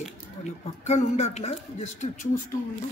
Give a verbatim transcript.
పక్కన ఉండు, అట్లా జస్ట్ చూస్తూ ఉండు.